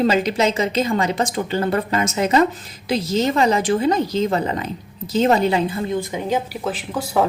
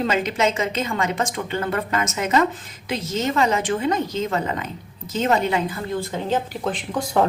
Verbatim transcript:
Multiply करके हमारे पास total number of plants आएगा। तो ये वाला जो है ना, ये वाला लाइन, ये वाली लाइन हम यूज़ करेंगे अपने क्वेश्चन को सॉल्व